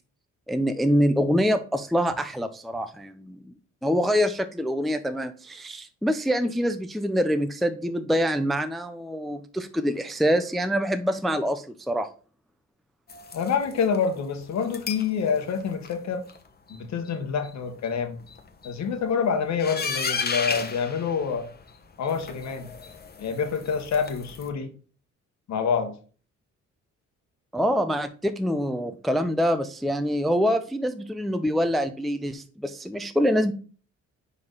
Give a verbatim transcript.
ان ان الاغنيه باصلها احلى بصراحه يعني. هو غير شكل الاغنيه تمام، بس يعني في ناس بتشوف ان الريميكسات دي بتضيع المعنى وبتفقد الاحساس. يعني انا بحب اسمع الاصل بصراحه. انا بعمل كده برضو، بس برضو في شويه ريميكسات كده بتظلم اللحن والكلام. بس في تجارب عالميه برضو زي اللي بيعملوا عمر سليمان، يعني بياخد كده الشعبي والسوري مع بعض. اه مع التكنو والكلام ده، بس يعني هو في ناس بتقول انه بيولع البلاي ليست، بس مش كل الناس